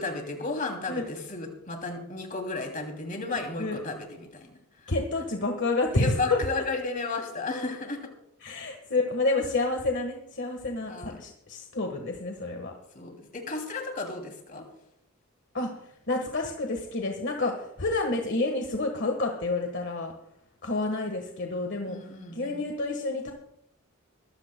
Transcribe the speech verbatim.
食べてご飯食べてすぐまたにこぐらい食べて寝る前にもういっこ食べてみたいな、血糖値爆上がって爆上がりで寝ましたまあでも幸せなね、幸せな糖分ですね、それは。そうです。え、カステラとかどうですか？あ、懐かしくて好きです。なんか普段めっちゃ家にすごい買うかって言われたら買わないですけど、でも牛乳と一緒にた